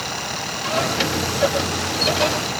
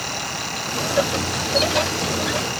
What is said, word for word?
(no speech)